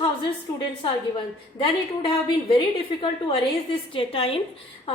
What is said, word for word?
thousand students are given, then it would have been very difficult to arrange this data in uh,